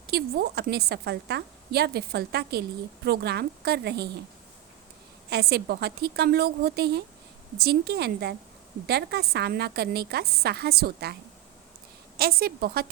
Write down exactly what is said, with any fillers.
कि वो अपने सफलता या विफलता के लिए प्रोग्राम कर रहे हैं। ऐसे बहुत ही कम लोग होते हैं जिनके अंदर डर का सामना करने का साहस होता है। ऐसे बहुत